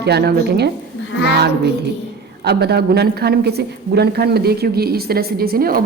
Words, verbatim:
क्या नाम रखेंगे? भाग विधि। अब बताओ गुणनखंड में कैसे? गुणनखंड में देखिए कि इस तरह से जैसे ना